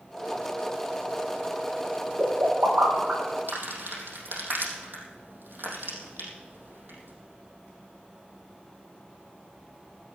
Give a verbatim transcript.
(no speech)